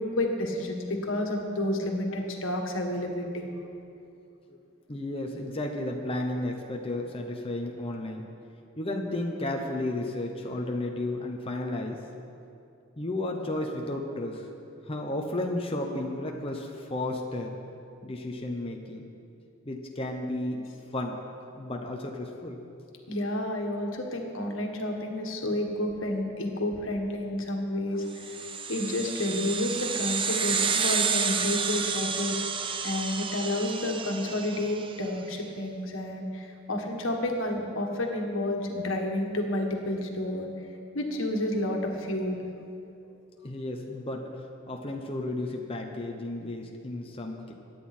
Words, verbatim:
quick decisions because of those limited stocks availability. Yes, exactly the planning expert uh, satisfying online. You can think carefully, research alternative, and finalize your choice without trust. Uh, Offline shopping requires faster decision making, which can be fun but also stressful. Yeah, I also think online shopping is so eco-friend, eco-friendly in some ways. It just reduces the transportation costs and reduces hassle, and it allows the consolidate uh, shippings. And often shopping on, often involves driving to multiple store, which uses lot of fuel. Yes, but offline store reduce packaging waste in some cases.